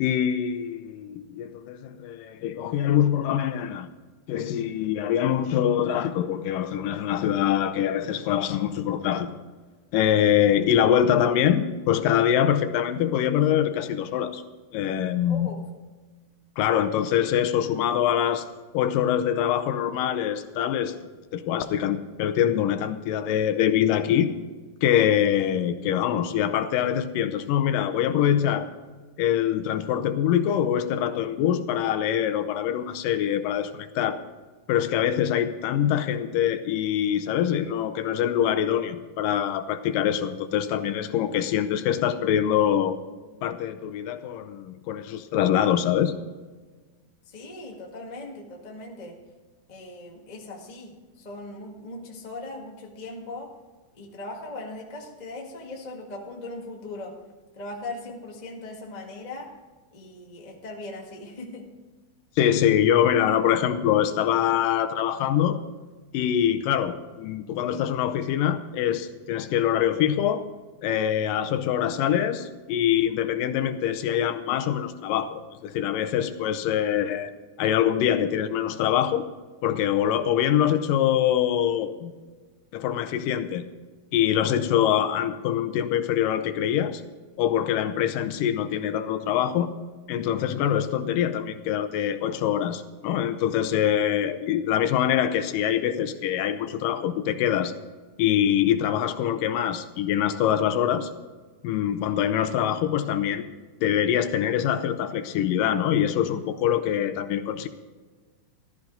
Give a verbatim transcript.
Y, y entonces, entre que cogía el bus por la mañana, que si había mucho tráfico, porque Barcelona es una ciudad que a veces colapsa mucho por tráfico, eh, y la vuelta también, pues cada día perfectamente podía perder casi dos horas. Eh, claro, entonces eso sumado a las ocho horas de trabajo normales, tales, dices, wow, estoy perdiendo una cantidad de, de vida aquí que, que vamos, y aparte a veces piensas, no, mira, voy a aprovechar el transporte público o este rato en bus para leer o para ver una serie, para desconectar. Pero es que a veces hay tanta gente y, ¿sabes? Y no, que no es el lugar idóneo para practicar eso. Entonces también es como que sientes que estás perdiendo parte de tu vida con, con esos traslados, ¿sabes? Sí, totalmente, totalmente. Eh, es así. Son muchas horas, mucho tiempo y trabajar, bueno, de casa te da eso y eso es lo que apunto en un futuro. Trabajar cien por ciento de esa manera y estar bien así. Sí, sí, yo, mira, ahora por ejemplo estaba trabajando y claro, tú cuando estás en una oficina es, tienes que ir el horario fijo, eh, a las ocho horas sales y independientemente si haya más o menos trabajo. Es decir, a veces pues eh, hay algún día que tienes menos trabajo porque o, lo, o bien lo has hecho de forma eficiente y lo has hecho a, con un tiempo inferior al que creías, o porque la empresa en sí no tiene tanto trabajo. Entonces, claro, es tontería también quedarte ocho horas, ¿no? Entonces, eh, de la misma manera que si hay veces que hay mucho trabajo, tú te quedas y, y trabajas como el que más y llenas todas las horas, mmm, cuando hay menos trabajo, pues también deberías tener esa cierta flexibilidad, ¿no? Y eso es un poco lo que también consigo